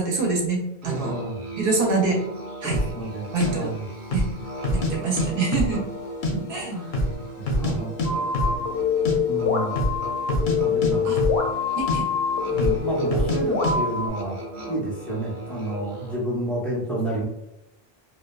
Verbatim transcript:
でそうですね、あのペルソナで、はい、割とやってましたね。まあでもそういうのっていうのはいいですよね。あの自分も勉強になり